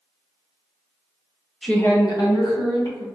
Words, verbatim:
She had an undercurrent